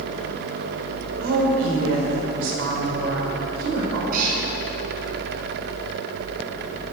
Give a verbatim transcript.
Oh, Edith, responded Laura, you are all